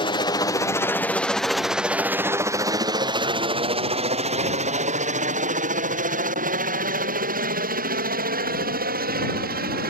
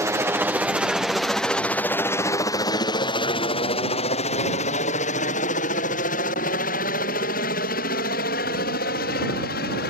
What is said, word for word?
(no speech)